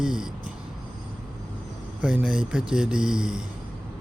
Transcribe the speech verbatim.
ภายในพระเจดีย์